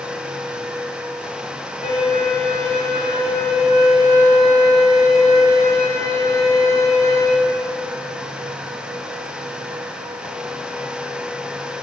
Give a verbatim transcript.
(no speech)